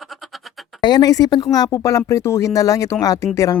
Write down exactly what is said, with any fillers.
Kaya naisipan ko nga po palang prituhin na lang itong ating tirang